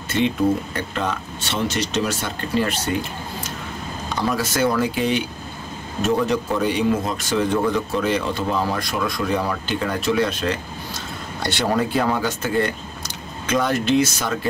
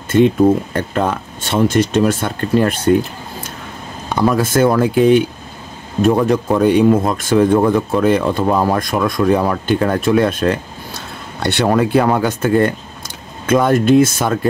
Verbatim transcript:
Three two একটা sound সিস্টেমের circuit নিয়ে আসছি। আমার কাছে অনেকেই যোগাযোগ করে, ইমো হোয়াটসঅ্যাপে যোগাযোগ করে অথবা আমার সরাসরি আমার ঠিকানায় চলে আসে। এসে অনেকেই আমার কাছ থেকে ক্লাস ডি সার্কিট